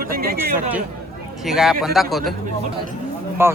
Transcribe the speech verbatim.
ठीक आहे आपण दाखवतो.